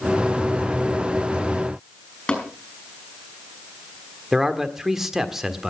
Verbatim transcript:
There are but three steps, says